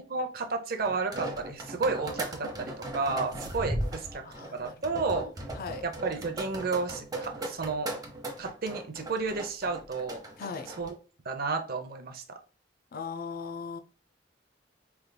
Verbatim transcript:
の形が悪かったりすごい大客だったりとかすごい X 客とかだと、はい、やっぱりジョギングをしその勝手に自己流でしちゃうと、はい、そうだなと思いました。あー